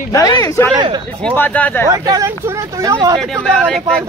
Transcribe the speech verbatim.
नहीं सुने, इसकी बात आ जाए टैलेंट सुने तो ये